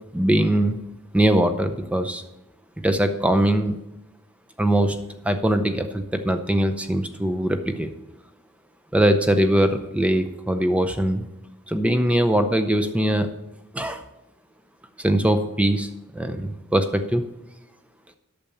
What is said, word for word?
being near water because it has a calming, almost hypnotic effect that nothing else seems to replicate. Whether it's a river, lake, or the ocean. So being near water gives me a sense of peace and perspective.